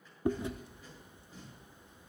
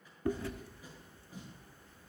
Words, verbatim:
(no speech)